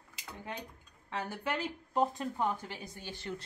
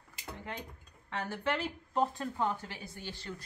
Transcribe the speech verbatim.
Okay, and the very bottom part of it is the issue